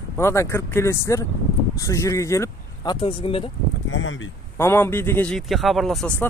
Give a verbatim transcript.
Мынадан кіріп келесіздер, шу жерге келіп, атыңыз кім еді? Маман би. Маман би деген жігітке хабарласасыздар.